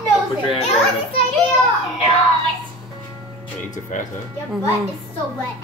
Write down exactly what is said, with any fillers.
No, put your hand down. No, it's... Can't eat too fast, huh? Your butt mm-hmm. is so wet.